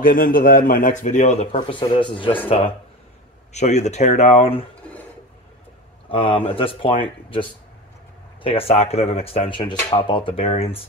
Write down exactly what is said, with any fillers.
I'll get into that in my next video. The purpose of this is just to show you the teardown. Um, at this point, just take a socket and an extension, just pop out the bearings.